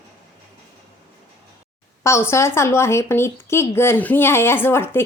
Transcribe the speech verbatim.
पावसाळा चालू आहे पण इतकी गरमी आहे असं वाटते